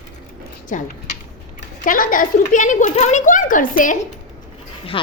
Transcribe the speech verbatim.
ચાલો ચાલો દસ રૂપિયાની ગોઠવણી કોણ કરશે?